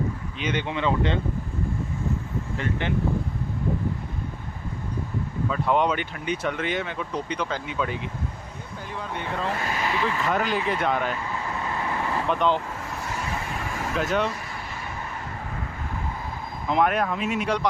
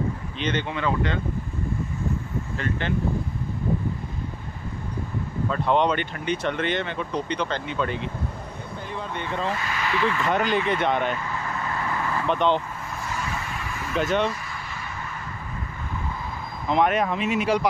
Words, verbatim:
ये देखो मेरा होटल हिल्टन, बट हवा बड़ी ठंडी चल रही है, मेरे को टोपी तो पहननी पड़ेगी। पहली बार देख रहा हूँ कि कोई घर लेके जा रहा है, बताओ गजब। हमारे यहाँ हम ही नहीं निकल पा